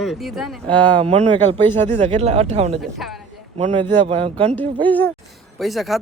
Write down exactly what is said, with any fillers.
હા મનુ કાલે પૈસા દીધા કેટલા અઠાવન હજાર મનુ દીધા પણ કન્ટિન્યુ પૈસા પૈસા ખાતા